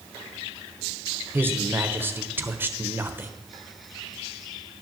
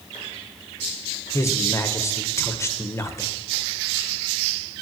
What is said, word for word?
His Majesty touched nothing.